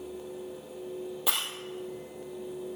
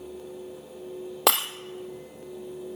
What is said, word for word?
(no speech)